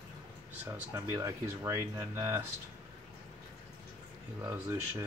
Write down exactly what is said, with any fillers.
So it's gonna be like he's raiding a nest. He loves this shit.